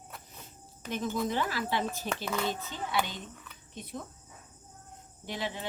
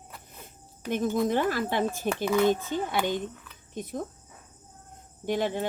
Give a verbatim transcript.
দেখুন বন্ধুরা, আমটা আমি ছেঁকে নিয়েছি আর এই কিছু ডেলা ডেলা